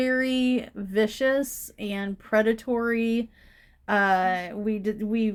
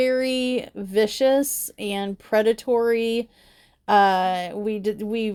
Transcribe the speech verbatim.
very vicious and predatory. Uh, we did, we